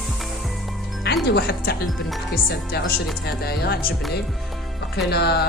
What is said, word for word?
عندي واحد تاع البنت كي سالت عشرة هدايا عجبني، وقيلا